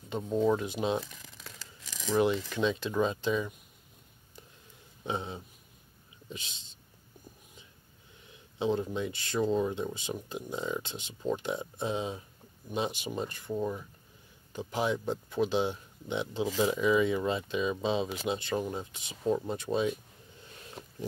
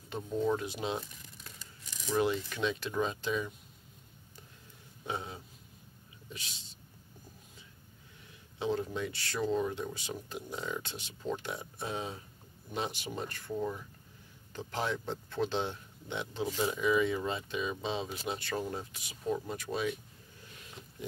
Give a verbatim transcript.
the board is not really connected right there. Uh, it's, I would have made sure there was something there to support that. Uh, not so much for the pipe, but for the that little bit of area right there above is not strong enough to support much weight.